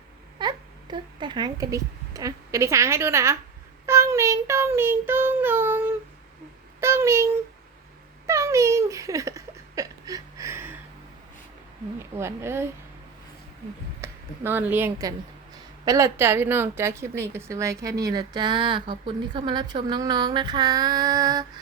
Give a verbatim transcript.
อ่ะแต่หางกระดิกอ่ะกระดิกหางให้ดูนะต้องนิงต้องนิงต้องนงต้องนิงต้องนิงอ้วนเอ้ยนอนเลี้ยงกันเป็นละจ้าพี่น้องจ้าคลิปนี้ก็สิไว้แค่นี้ละจ้าขอบคุณที่เข้ามารับชมน้องๆนะคะ